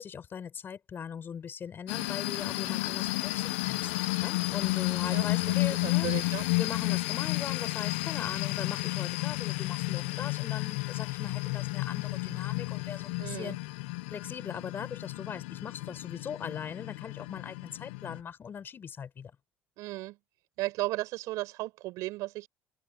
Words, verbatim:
sich auch deine Zeitplanung so 'n bisschen ändern, weil du ja auch jemand anders mit dazu nimmst, ne? Und du halt Ja, weißt: „Okay, mhm, natürlich, ja. wir machen das gemeinsam.“ Das heißt, keine Ahnung, dann mache ich heute das oder du machst morgen das und dann, sage ich mal, hätte das 'ne andere Dynamik und wäre so 'n bisschen Mhm. flexibler. Aber dadurch, dass du weißt, ich mache das sowieso alleine, dann kann ich auch meinen eigenen Zeitplan machen und dann schiebe ich's halt wieder. Mhm. Ja, ich glaube, das ist so das Hauptproblem, was ich